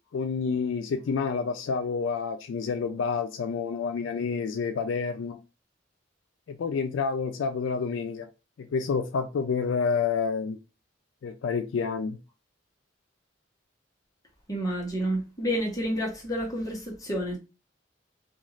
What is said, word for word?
Ogni settimana la passavo a Cinisello Balsamo, Nuova Milanese, Paderno e poi rientravo il sabato e la domenica e questo l'ho fatto per, eh, per parecchi anni. Immagino. Bene, ti ringrazio della conversazione.